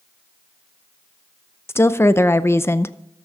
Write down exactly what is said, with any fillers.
Still further I reasoned.